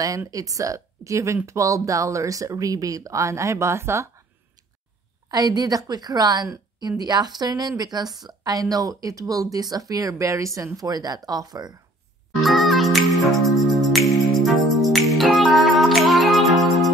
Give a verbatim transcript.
and it's uh, giving twelve dollars rebate on Ibotta. I did a quick run in the afternoon because I know it will disappear very soon for that offer.